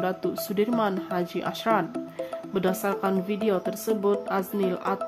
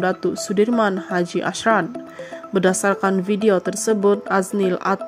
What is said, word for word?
Datuk Sudirman Haji Ashran. Berdasarkan video tersebut, Aznil atau